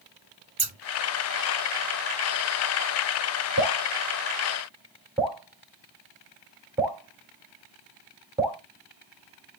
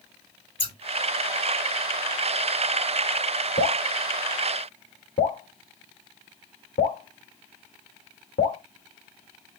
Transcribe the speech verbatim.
(no speech)